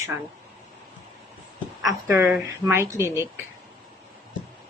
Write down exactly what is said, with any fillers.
After my clinic,